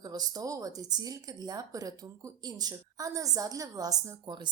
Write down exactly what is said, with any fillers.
використовувати тільки для порятунку інших, а не задля власної користі.